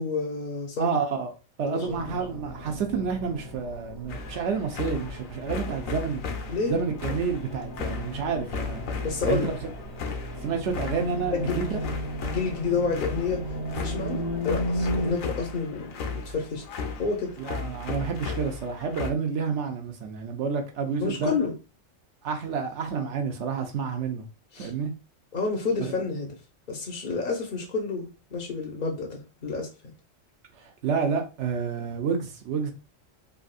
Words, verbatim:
وصلنا. اه اه فالغزو مع ح- مع- حسيت ان احنا مش في مش اغاني مصريه، مش مش اغاني بتاعت الزمن، ليه؟ الزمن الجميل بتاعت يعني مش عارف يعني. بس اقول انت لك، لو س- سمعت شويه اغاني انا الجيل جديده. الجيل الجديد هو عايز اغنيه تسمع ترقص، اغنيه ترقصني وتفرفش، هو كده. لا انا أنا ما بحبش كده الصراحه، بحب الاغاني اللي ليها معنى مثلا، يعني بقول لك ابو يوسف مش ده كله. احلى احلى معاني صراحه اسمعها منه، فاهمني. هو المفروض بس الفن هدف، بس مش للاسف مش كله ماشي بالمبدأ ده للاسف يعني. لا لا آه ويجز ويجز